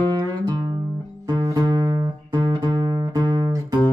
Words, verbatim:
(no speech)